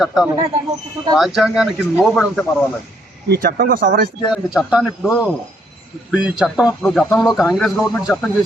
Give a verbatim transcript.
చట్టాలు రాజ్యాంగానికి లోబడి ఉంటే పర్వాలేదు. ఈ చట్టం సవరిస్తే చట్టాన్ని ఇప్పుడు ఇప్పుడు ఈ చట్టం ఇప్పుడు గతంలో కాంగ్రెస్ గవర్నమెంట్ చట్టం చేసి